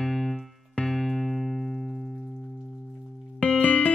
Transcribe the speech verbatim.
(no speech)